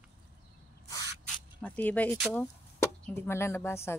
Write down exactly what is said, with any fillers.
Matibay ito, hindi man lang nabasag.